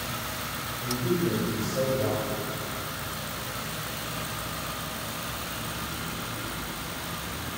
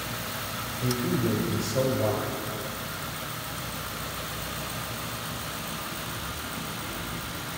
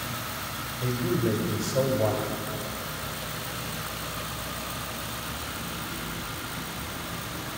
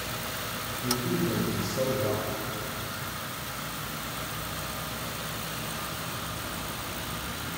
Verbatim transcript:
Ingredient is so wide.